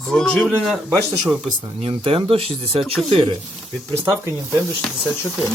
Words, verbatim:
Блок живлення, бачите, що виписано? Нінтендо шістдесят чотири. Від приставки Нінтендо шістдесят чотири.